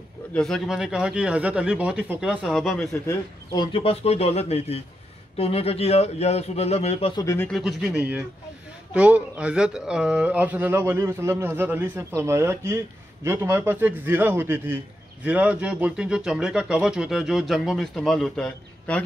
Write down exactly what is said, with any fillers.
जैसा कि मैंने कहा कि हज़रत अली बहुत ही फ़ुकरा सहाबा में से थे और उनके पास कोई दौलत नहीं थी, तो उन्होंने कहा कि या, या रसूलल्लाह मेरे पास तो देने के लिए कुछ भी नहीं है। तो हज़रत आप सल्लल्लाहु अलैहि वसल्लम ने हज़रत अली से फरमाया कि जो तुम्हारे पास एक ज़ीरा होती थी, ज़ीरा जो बोलते हैं जो चमड़े का कवच होता है जो जंगों में इस्तेमाल होता है, कहा